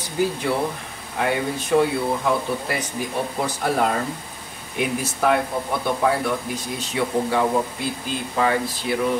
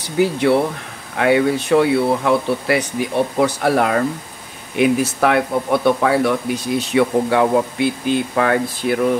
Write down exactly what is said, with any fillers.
this video, I will show you how to test the off-course alarm in this type of autopilot. This is Yokogawa P T five zero